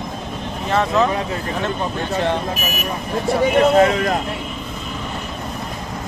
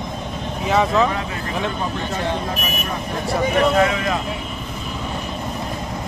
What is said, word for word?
प्याज और धने अच्छा